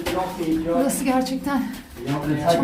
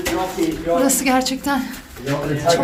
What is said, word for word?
Burası gerçekten çok